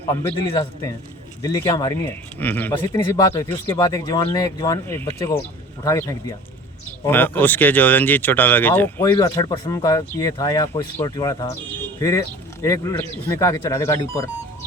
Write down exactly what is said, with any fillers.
हम भी दिल्ली जा सकते हैं, दिल्ली क्या हमारी नहीं है। बस इतनी सी बात हुई थी। उसके बाद एक जवान ने एक जवान एक बच्चे को उठा के फेंक दिया और उसके जो रंजीत चोटा लगे, वो कोई भी थर्ड पर्सन का ये था या कोई सिक्योरिटी वाला था। फिर एक उसने कहा कि चला दे गाड़ी ऊपर,